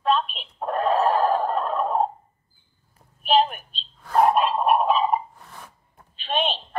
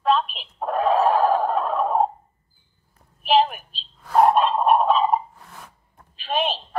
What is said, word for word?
Rocket. Carriage. Train.